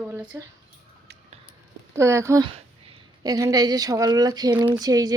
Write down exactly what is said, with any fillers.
বলেছে। তো দেখো এখানটায় যে সকালবেলা খেয়ে নিয়েছি, এই যে